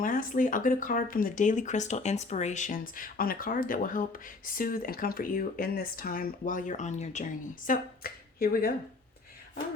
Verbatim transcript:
Lastly, I'll get a card from the Daily Crystal Inspirations on a card that will help soothe and comfort you in this time while you're on your journey. So here we go.